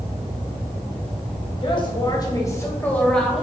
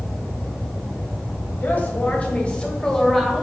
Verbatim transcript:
Just watch me circle around.